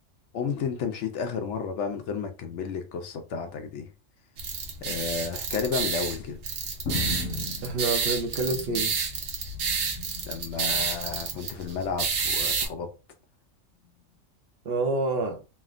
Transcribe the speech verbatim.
قمت انت مشيت اخر مرة بقى من غير ما تكمل لي القصة بتاعتك دي. آه، احكي لي بقى من الاول كده. احنا كنا بنتكلم فين؟ لما كنت في الملعب واتخبطت. اه،